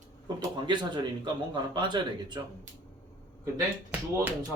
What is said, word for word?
그럼 또 관계사절이니까 뭔가는 빠져야 되겠죠. 근데 주어 동사